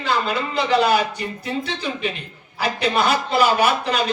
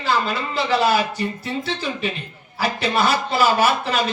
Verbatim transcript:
నా మనమ్మ గల చింతించుచుంటిని. అట్టి మహాత్ముల వార్తన